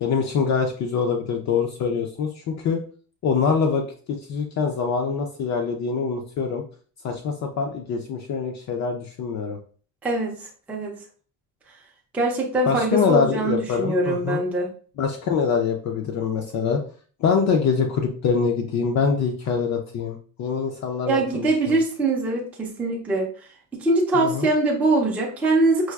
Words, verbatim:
Benim için gayet güzel olabilir. Doğru söylüyorsunuz. Çünkü onlarla vakit geçirirken zamanın nasıl ilerlediğini unutuyorum. Saçma sapan geçmişe yönelik şeyler düşünmüyorum. Evet, evet. Gerçekten Başka faydası neler olacağını yaparım? Hı düşünüyorum hı. ben de. Başka neler yapabilirim mesela? Ben de gece kulüplerine gideyim. Ben de hikayeler atayım. Yeni Ya insanlarla tanışayım. gidebilirsiniz, evet, kesinlikle. İkinci Hı hı. tavsiyem de bu olacak. Kendinizi